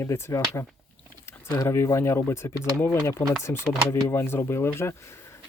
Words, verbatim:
Йде цвяха. Це гравіювання робиться під замовлення. Понад сімсот гравіювань зробили вже.